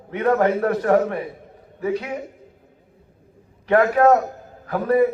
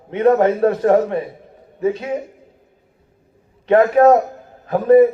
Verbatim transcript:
मीरा भाईंदर शहर में देखिए क्या क्या हमने